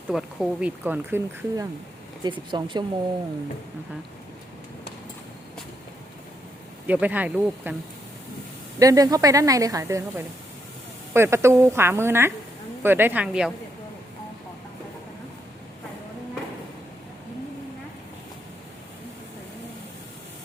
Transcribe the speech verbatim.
ตรวจโควิดก่อนขึ้นเครื่องเจ็ดสิบสองชั่วโมงนะคะเดี๋ยวไปถ่ายรูปกันเดินเดินเข้าไปด้านในเลยค่ะเดินเข้าไปเลยเปิดประตูขวามือนะเปิดได้ทางเดียว